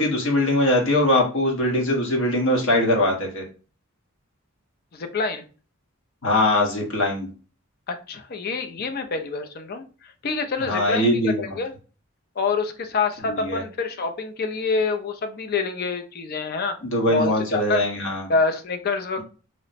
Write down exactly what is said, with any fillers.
दूसरी बिल्डिंग में जाती है और वो आपको उस बिल्डिंग से दूसरी बिल्डिंग में स्लाइड करवाते हैं फिर। जिपलाइन। हाँ जिप लाइन। अच्छा, ये ये मैं पहली बार सुन रहा हूँ। ठीक है, चलो हाँ जिपलाइन ये भी कर गेम लेंगे। और उसके साथ साथ ठीक है। अपन फिर शॉपिंग के लिए वो सब भी ले लेंगे चीजें, है ना। दुबई मॉल मॉल से चले जाकर जाएंगे हाँ। स्नेकर्स